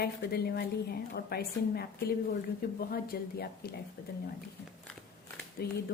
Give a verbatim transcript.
Life बदलने वाली है और पाइसेन में आपके लिए भी बोल रही हूँ कि बहुत जल्दी आपकी लाइफ बदलने वाली है। तो ये दो